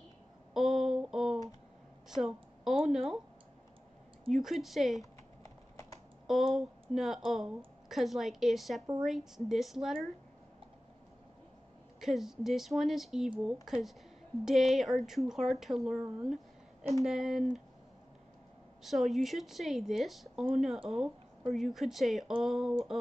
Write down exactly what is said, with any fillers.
oh, oh. So, oh no, you could say, oh, no, oh, because, like, it separates this letter, because this one is evil, because they are too hard to learn, and then, so you should say this, oh, no, oh, or you could say, oh, oh.